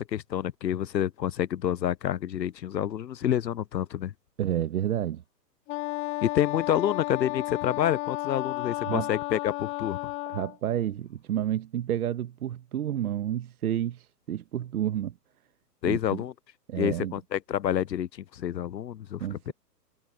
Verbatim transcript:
questão, né? Porque aí você consegue dosar a carga direitinho, os alunos não se lesionam tanto, né? É verdade. E tem muito aluno na academia que você trabalha? Quantos alunos aí você Ra- consegue pegar por turma? Rapaz, ultimamente tem pegado por turma, uns seis, seis por turma. E, Seis alunos? E aí você é, consegue trabalhar direitinho com seis alunos? Ou fica... pe-